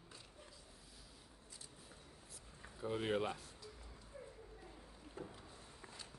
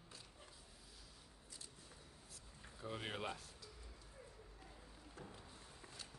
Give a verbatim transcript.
Go to your left.